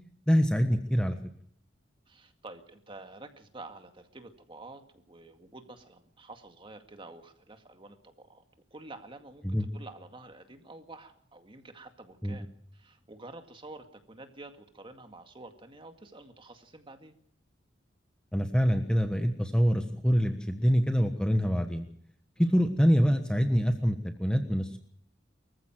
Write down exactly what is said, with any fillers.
ده هيساعدني كتير على فكرة. طيب أنت ركّز بقى على ترتيب الطبقات ووجود مثلًا حصى صغير كده أو اختلاف ألوان الطبقات، وكل علامة ممكن اهم، تدل على نهر قديم أو بحر أو يمكن حتى بركان، إمم. وجرّب تصوّر التكوينات ديّة وتقارنها مع صور تانية أو تسأل متخصصين بعدين. أنا فعلًا كده بقيت باصوّر الصخور اللي بتشدني كده وأقارنها بعدين. في طرق تانية بقى تساعدني أفهم التكوينات من الص